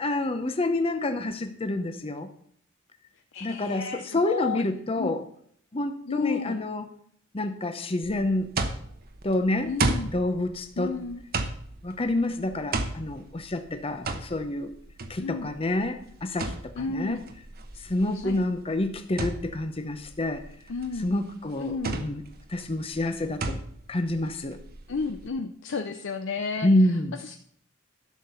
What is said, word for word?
うん、ウサギなんかが走ってるんですよ。だから、そ、へえ、そういうのを見るそう。と、本当に、あうん。の、なんか自然とうね、ん。動物と、うん。わかります。だから、あの、おっしゃってた、そういう木とかうん。ね、朝日とうかね、ん。すごくなはい。んか生きてるって感じがして、うすごん。くうこう、うん。ん、私も幸せだと感じます。うんうん。そうですようね。ん。私